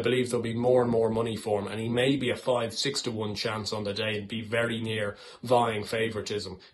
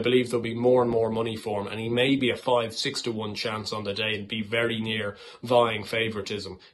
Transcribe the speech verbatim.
I believe there'll be more and more money for him, and he may be a five, six to one chance on the day and be very near vying favouritism.